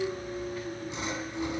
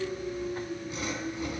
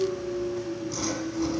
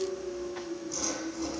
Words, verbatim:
(no speech)